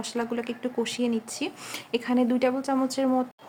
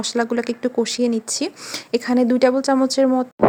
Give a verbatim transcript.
মশলাগুলোকে একটু কষিয়ে নিচ্ছি। এখানে দুই টেবিল চামচের মতো